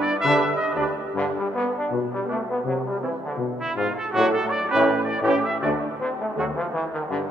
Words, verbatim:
(no speech)